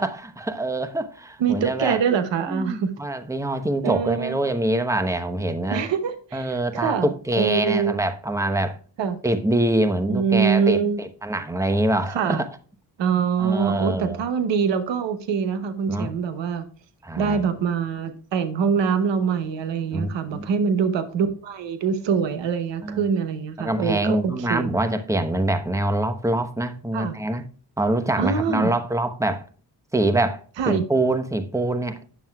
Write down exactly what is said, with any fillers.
เออเหมีตุ๊กแกมือนจะแบบด้วยเหรอคะอ่าว่ายี่ห้อจิ้งเจกเลยไม่รู้ออจะมีหรือเปล่าเนี่ยผมเห็นนะเออตาค่ะตุ๊กแกเออเนี่ยแต่แบบประมาณแบบติค่ะดดีเหมือนอืตุ๊กแกติดติดมผนังอะไรอย่างนี้เปล่า ค่ะอ๋อ เโอ้แต่ออถ้ามันดีเราก็โอเคนะคะคุณแชเนาะมป์แบบว่าใช่ได้แบบมาแต่งห้องน้ำเราใหม่อะไรอย่างอืเงี้ยค่ะแบบให้ม มันดูแบบดูใหม่ดูสวยอะไรเงี้ยเออขึ้นอะไรเงี้ยแล้วกำแพงค่ะเออก็โอเคห้องน้ำผมว่าจะเปลี่ยนเป็นแบบแนวล็อบล็อบนะคุณกค่ะระแตนะเรารู้จักอ่ไหมครับแนวล็อบาล็อบแบบสีแบบสีปูค่ะนสีปูนเนี่ย